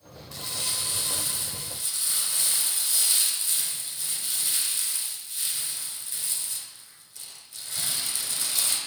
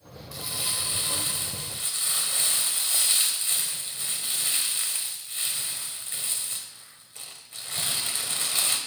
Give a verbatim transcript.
(no speech)